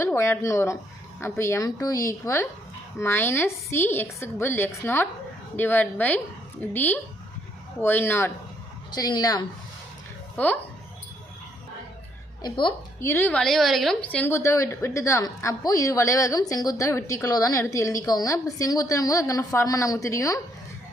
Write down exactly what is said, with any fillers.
ஒய்நாட்னு வரும். அப்போ M two equal minus C எக்ஸுக்கு பதில் X not divide by D Y not. சரிங்களா? இப்போது இப்போது இரு வளைவரைகளும் செங்குத்தாக விட்டு விட்டுதான் அப்போது இரு வளைவரைகளும் செங்குத்தாக வெட்டிக்கொள்வதான்னு எடுத்து எழுதிக்கோங்க. இப்போ செங்குத்தும் போது அதுக்கான ஃபார்முலா நமக்கு தெரியும்.